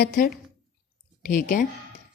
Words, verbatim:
Method, ठीक है।